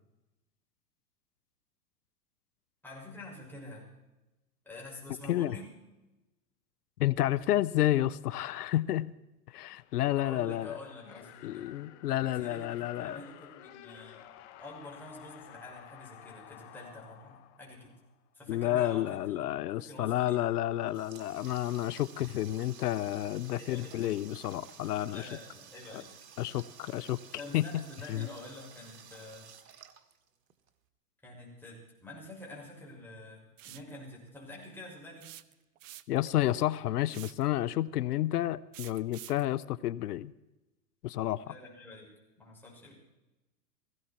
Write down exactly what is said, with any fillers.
على فكرة أنا فاكرها. آه، اس- اسمها كده. بابي. انت عرفتها ازاي يا اسطى؟ لا لا لا أقول لك لا أقول لك لا لا لا لا لا لا تقريبا لا. كانت من آه، أكبر خمس جزر في العالم، حاجة زي كده، كانت التالتة الرابعة حاجة كده. ففاكر إن هي لا لا وصلت ال... لا يا فاكر اسطى، وصلت لا لا لإيه. لا لا لا لا، انا انا اشك في ان انت ده فير عيب عيب بلاي بصراحة، لا انا لا اشك. لا عيب عليك. اشك اشك. طب استنى صدقني أقول لك كانت آه، كانت ما أنا فاكر أنا فاكر ال... إن هي كانت. طب متأكد كده صدقني. يا اسطى هي صح ماشي، بس انا اشك ان انت لو جبتها يا اسطى فير بلاي لا بصراحة. لا عيب عليك، ما حصلش.